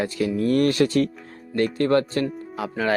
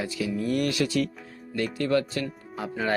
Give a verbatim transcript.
আজকে নিয়ে এসেছি, দেখতেই পাচ্ছেন আপনারা।